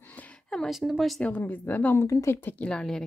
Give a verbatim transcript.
Hemen şimdi başlayalım biz de. Ben bugün tek tek ilerleyerek